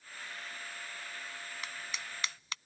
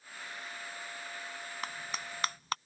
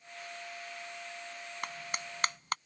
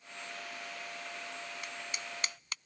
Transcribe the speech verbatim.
(no speech)